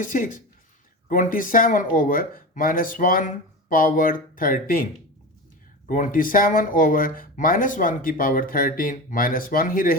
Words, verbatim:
six, twenty-seven over minus one power thirteen, twenty-seven over minus one की power thirteen, minus one ही रहे